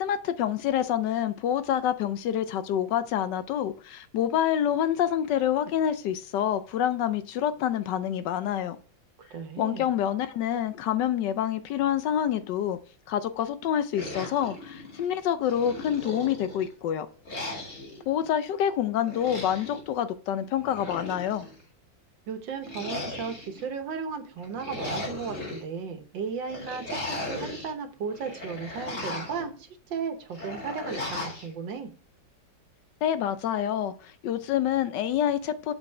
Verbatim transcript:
스마트 병실에서는 보호자가 병실을 자주 오가지 않아도 모바일로 환자 상태를 확인할 수 있어 불안감이 줄었다는 반응이 많아요. 그래. 원격 면회는 감염 예방이 필요한 상황에도 가족과 소통할 수 있어서 심리적으로 큰 도움이 되고 있고요. 보호자 휴게 공간도 만족도가 높다는 평가가 많아요. 요즘 병원에서 기술을 활용한 변화가 많아진 것 같은데 에이아이나 챗봇이 환자나 보호자 지원에 사용되는 거야? 실제 적용 사례가 있다면 궁금해. 네, 맞아요. 요즘은 에이아이 챗봇